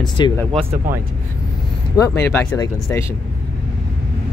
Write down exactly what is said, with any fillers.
too. Like, what's the point? Well, made it back to Lakeland Station.